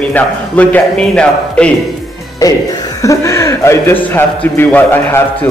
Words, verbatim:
me now. Look at me now. Hey, hey. I just have to be what I have to.